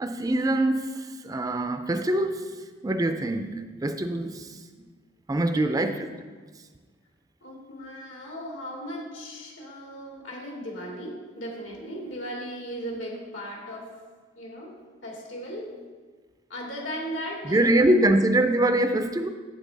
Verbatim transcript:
A seasons, uh, festivals. What do you think? Festivals. How much do you like festivals? Oh, my, oh, how much uh, I like Diwali, definitely. Diwali is a big part of, you know, festival. Other than that, Do you uh, really consider Diwali a festival?